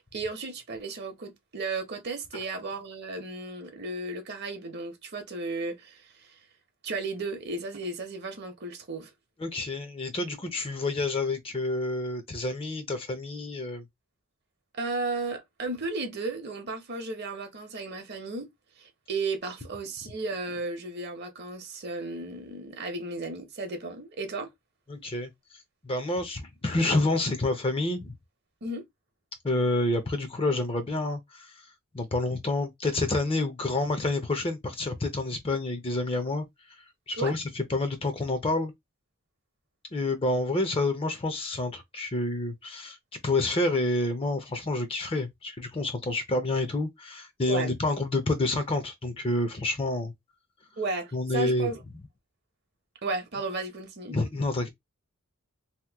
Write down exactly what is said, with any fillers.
Et ensuite, tu peux aller sur le cô le côte est et avoir, hem, le le Caraïbes. Donc tu vois, te tu as les deux et ça, c'est ça, c'est vachement cool, je trouve. OK et toi, du coup, tu voyages avec, heu, tes amis, ta famille, heu? Heu, un peu les deux. Donc parfois, je vais en vacances avec ma famille et parfois aussi, heu, je vais en vacances, hem, avec mes amis. Ça dépend. Et toi? OK. Bah, moi, s plus souvent, c'est avec ma famille. Mmh mh. Heu et après, du coup, là, j'aimerais bien, dans pas longtemps, peut-être cette année ou grand max l'année prochaine, partir peut-être en Espagne avec des amis à moi. Parce qu'en Ouais. vrai, ça fait pas mal de temps qu'on en parle. Et bah, en vrai, ça moi, je pense que c'est un truc, heu, qui pourrait se faire et moi, franchement, je kifferais. Parce que du coup, on s'entend super bien et tout et on Ouais. n'est pas un groupe de potes de cinquante donc heu, franchement, Ouais, on ça, je est pense ouais, pardon, vas-y, continue. non, t'inquiè